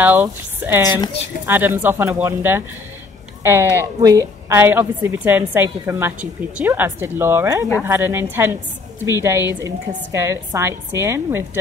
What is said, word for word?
elves. Um, Adam's off on a wander. Uh, we, I obviously returned safely from Machu Picchu, as did Laura. Yeah. We've had an intense three days in Cusco sightseeing. We've done